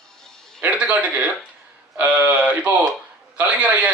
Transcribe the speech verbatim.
எடுத்துக்காட்டுக்கு இப்போ கலைஞர் ஐயா